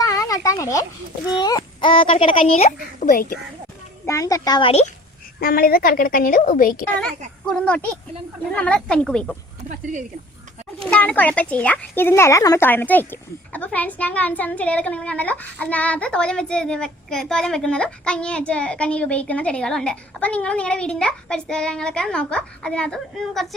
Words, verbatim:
നട്ടാനിടയിൽ ഇത് കർക്കിടക്കഞ്ഞിയിൽ ഉപയോഗിക്കും. ഇതാണ് തട്ടാവാടി, നമ്മളിത് കർക്കിടക്കഞ്ഞിയിൽ ഉപയോഗിക്കും. ഇതാണ് കുറുന്തോട്ടി, ഇത് നമ്മൾ കഞ്ഞിക്ക് ഉപയോഗിക്കും. ഇതാണ് കുഴപ്പച്ചീര, ഇതിൻ്റെ ഇല നമ്മൾ തോരൻ വെച്ച് വയ്ക്കും. അപ്പോൾ ഫ്രണ്ട്സ്, ഞാൻ കാണിച്ചു തന്ന ചെടികളൊക്കെ നിങ്ങൾ കണ്ടല്ലോ. അതിനകത്ത് തോരൻ വെച്ച് തോരൻ വെക്കുന്നതും കഞ്ഞി വെച്ച് കഞ്ഞിയിൽ ഉപയോഗിക്കുന്ന ചെടികളും ഉണ്ട്. അപ്പോൾ നിങ്ങൾ നിങ്ങളുടെ വീടിൻ്റെ പരിസരങ്ങളൊക്കെ നോക്കുക. അതിനകത്ത് കുറച്ച്